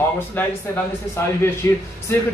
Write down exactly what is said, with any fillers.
A universidade será necessário investir cerca de